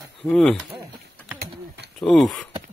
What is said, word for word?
Hmm. Oof.